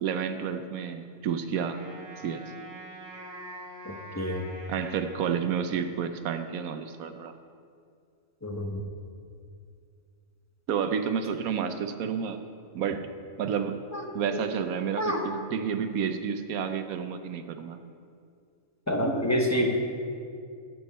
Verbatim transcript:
Eleventh twelfth में choose किया C S. Okay. And फिर कॉलेज में उसी को एक्सपैंड किया नॉलेज थोड़ा थोड़ा। तो अभी तो मैं सोच रहा हूँ मास्टर्स करूंगा, बट मतलब वैसा चल रहा है मेरा फिफ्टी फिफ्टी कि अभी पीएचडी उसके आगे करूंगा कि नहीं करूंगा। पीएचडी